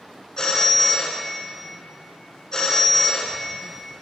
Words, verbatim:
(no speech)